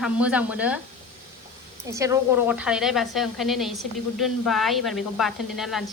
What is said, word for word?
आं मोजां मोनो एसे रग' रग' थालायलायबासो ओंखायनो नै एसे बिगुर दोनबाय एबार बेखौ बाथोन देना लानोसै